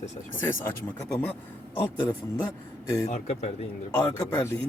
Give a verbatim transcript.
Ses açma. Ses açma kapama. Alt tarafında e, arka perdeyi indirip arka perdeyi